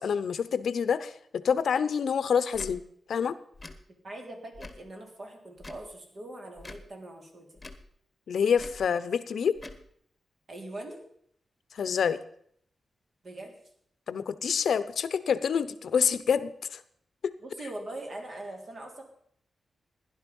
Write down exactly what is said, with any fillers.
أنا لمّا شُفت الفيديو ده اتربط عندي إن هو خلاص حزين، فاهمة؟ كنت عايزة أفاجئِك إن أنا في فرحي كنت بارقص slow على أغنية تامر عاشور دي. اللي هي في في بيت كبير؟ أيوًا. بتهزري. بجد. طب ما كنتيش ما كنتيش فاكرة الكرتون وأنتِ بترقصي بجد؟ بُصّي والله أنا أنا أصل أنا أصلًا